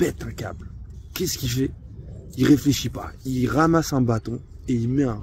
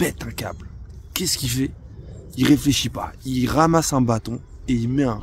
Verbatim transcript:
pète un câble. Qu'est-ce qu'il fait? Il réfléchit pas. Il ramasse un bâton et il met un